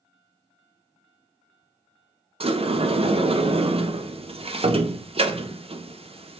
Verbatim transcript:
(no speech)